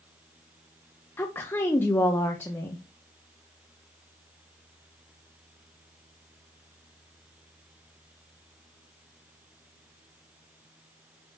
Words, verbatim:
How kind you all are to me.